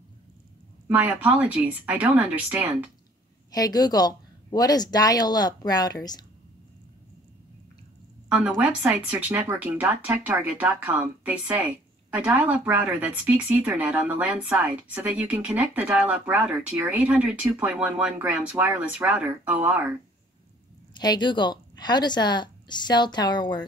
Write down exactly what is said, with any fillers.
My apologies, I don't understand. Hey Google, what is dial-up routers? On the website search networking dot tech target dot com, they say, a dial-up router that speaks Ethernet on the LAN side so that you can connect the dial-up router to your eight hundred two point one one grams wireless router, O R. Hey Google, how does a cell tower work?